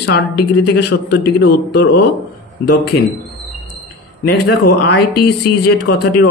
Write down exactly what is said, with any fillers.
ষাট ডিগ্রি থেকে সত্তর ডিগ্রি উত্তর ও দক্ষিণ। নেক্সট দেখো আইটিসিজেড কথাটির